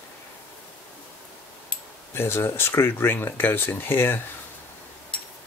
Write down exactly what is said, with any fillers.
There's a screwed ring that goes in here.